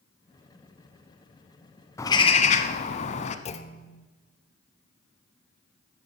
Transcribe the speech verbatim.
(no speech)